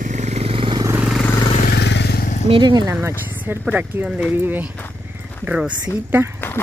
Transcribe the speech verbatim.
Miren el anochecer por aquí donde vive Rosita.